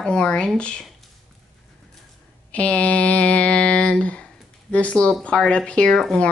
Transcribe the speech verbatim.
orange. And this little part up here, orange.